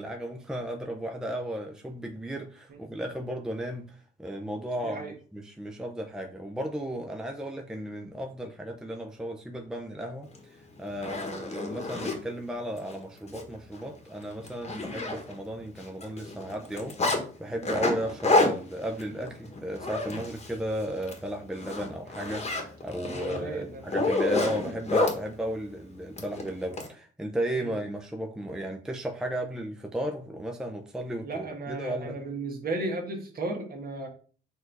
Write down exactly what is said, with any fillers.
حاجة ممكن اضرب واحدة قهوة شوب كبير وفي الاخر برضه انام. دي الموضوع حقيقة. مش مش افضل حاجة. وبرضه انا عايز اقول لك ان من افضل الحاجات اللي انا بشربها، سيبك بقى من القهوة، آه لو مثلا بنتكلم بقى على على مشروبات مشروبات انا مثلا بحب في رمضان، يمكن رمضان لسه معدي اهو، بحب قوي اشرب قبل الاكل آه، ساعة المغرب كده آه، بلح باللبن او حاجة، او آه، الحاجات اللي هي اه بحب بحب قوي البلح باللبن. انت ايه ما- مشروبك م- يعني تشرب حاجة قبل الفطار مثلا وتصلي وت- لا، وكده انا انا ولا؟ بالنسبة لي قبل الفطار انا